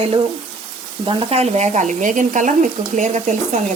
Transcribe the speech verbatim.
దొండకాయలు వేగాలి. వేగిన కలర్ మీకు క్లియర్గా తెలుస్తుంది.